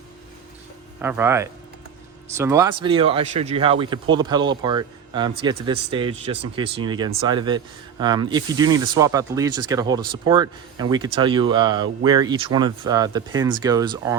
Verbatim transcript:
All right. So in the last video, I showed you how we could pull the pedal apart um, to get to this stage, just in case you need to get inside of it. Um, if you do need to swap out the leads, just get a hold of support, and we could tell you uh, where each one of uh, the pins goes on